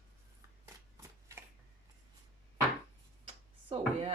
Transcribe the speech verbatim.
So weird.